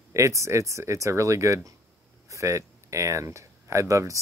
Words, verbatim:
it's it's it's a really good fit, and I'd love to